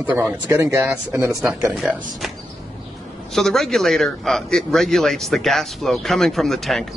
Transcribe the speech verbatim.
something wrong. It's getting gas, and then it's not getting gas. So the regulator, uh, it regulates the gas flow coming from the tank